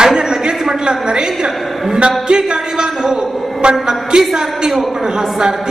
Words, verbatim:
आईने लगेच म्हटलं, नरेंद्र नक्की गाडीवान हो, पण नक्की सारथी हो, पण हा सारथी